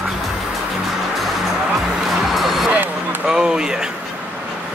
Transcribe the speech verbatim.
Oh yeah.